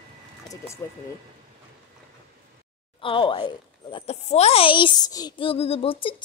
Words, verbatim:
I take this away from me. Alright, look at the face.